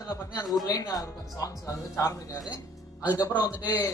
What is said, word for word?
பாத்தீங்கன்னா அது ஒரு லைன் இருக்கும் அந்த சாங்ஸ், அது வச்சு ஆரம்பிக்காது. அதுக்கப்புறம் வந்துட்டு